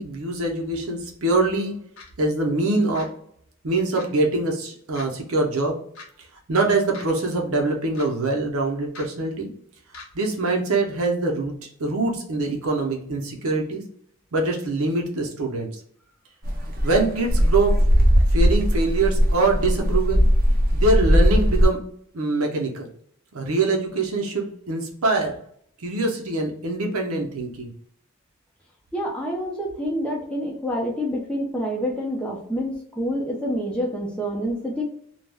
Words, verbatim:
views education purely as the mean of means of getting a s- uh, secure job, not as the process of developing a well-rounded personality. This mindset has the root, roots in the economic insecurities, but it limits the students. When kids grow fearing failures or disapproval, their learning become mechanical. A real education should inspire curiosity and independent thinking. Yeah, I also think that inequality between private and government school is a major concern in city.